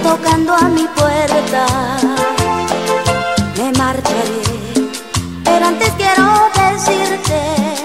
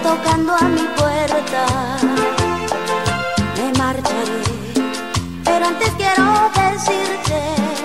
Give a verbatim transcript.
tocando a mi puerta. Me marcharé, pero antes quiero decirte